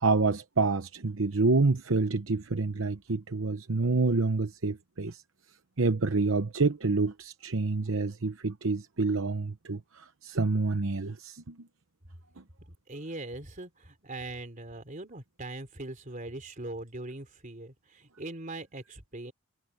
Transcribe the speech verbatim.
Hours passed. The room felt different, like it was no longer safe place. Every object looked strange, as if it is belonged to someone else. Yes, and uh, you know, time feels very slow during fear. In my experience,